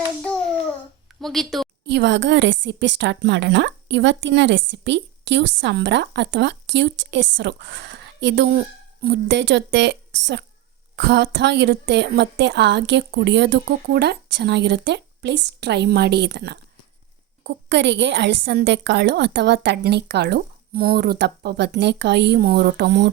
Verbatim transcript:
ಮುಗೀತು. ಇವಾಗ recipe start ಮಾಡೋಣ. ಇವತ್ತಿನ ರೆಸಿಪಿ ಕ್ಯೂಚ್ ಸಾಂಬ್ರ ಅಥವಾ ಕ್ಯೂಚ್ ಹೆಸರು. ಇದು ಮುದ್ದೆ ಜೊತೆ ಸಖತ್ತಾಗಿರುತ್ತೆ ಮತ್ತು ಹಾಗೆ ಕುಡಿಯೋದಕ್ಕೂ ಕೂಡ ಚೆನ್ನಾಗಿರುತ್ತೆ. ಪ್ಲೀಸ್ ಟ್ರೈ ಮಾಡಿ ಇದನ್ನು. ಕುಕ್ಕರಿಗೆ ಅಳಸಂದೆ ಕಾಳು ಅಥವಾ ತಡ್ನಿ ಕಾಳು, ಮೂರು ದಪ್ಪ ಬದನೆಕಾಯಿ, ಮೂರು ಟೊಮೊಟೊ,